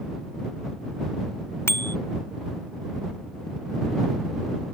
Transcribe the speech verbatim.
(no speech)